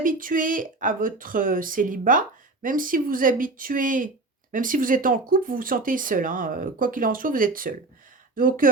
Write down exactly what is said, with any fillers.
habitué à votre célibat, même si vous habituez même si vous êtes en couple, vous vous sentez seul, hein, heu, quoi qu'il en soit, vous êtes seul. Donc